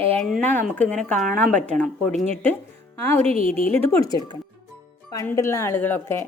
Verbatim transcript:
എണ്ണ നമുക്കിങ്ങനെ കാണാൻ പറ്റണം പൊടിഞ്ഞിട്ട് ആ ഒരു രീതിയിൽ ഇത് പൊടിച്ചെടുക്കണം. പണ്ടുള്ള ആളുകളൊക്കെ